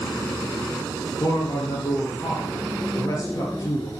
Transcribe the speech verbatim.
Four on another five. The rest up to